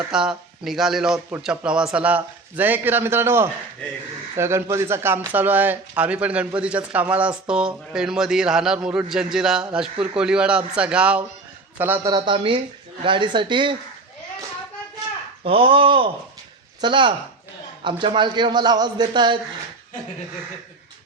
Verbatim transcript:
आता निघालेलो आहोत पुढच्या प्रवासाला. जय किरा मित्रांनो. तर गणपतीचं काम चालू आहे. आम्ही पण गणपतीच्याच कामाला असतो. पेणमध्ये राहणार मुरुड जंजिरा, राजपूर कोलीवाडा आमचा गाव. चला तर आता आम्ही गाडीसाठी हो चला. आमच्या मालकीनं मला आवाज देत आहेत.